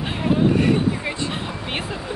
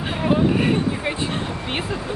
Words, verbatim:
Не хочу писать.